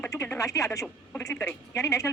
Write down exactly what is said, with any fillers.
बच्चों के अंदर राष्ट्रीय आदर्शों को विकसित करें, यानी नेशनल